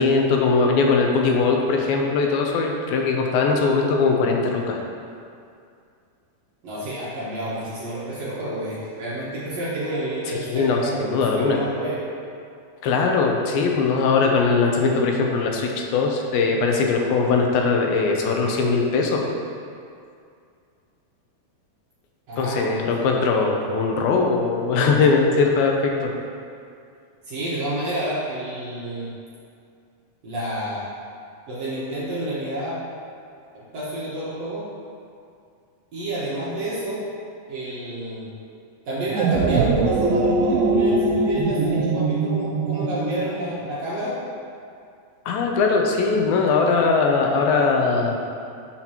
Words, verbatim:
como venía con el Booty Walk, por ejemplo, y todo eso, creo que costaban en su momento como cuarenta lucas. No, sí, han cambiado muchísimo los precios de los juegos. Es realmente impresionante con el, el Sí, no, sin duda lanzamiento de alguna. cada pared. Claro, sí, pues, no, ahora con el lanzamiento, por ejemplo, de la Switch dos, eh, parece que los juegos van a estar eh, sobre los cien mil pesos. Ah, Entonces lo encuentro como un robo en cierto aspecto. sí, de todas maneras, el, la, los de Nintendo en realidad están subiendo todos los juegos. Y además de eso, el, también han cambiado un poco la forma de los juegos. Por ejemplo, si tú tienes la Switch, ¿o has visto cómo, cómo cambiaron la, la cámara? Ah, claro, sí, ¿no? Ahora, ahora